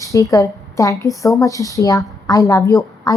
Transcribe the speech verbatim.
Srikar, thank you so much Shriya, I love you.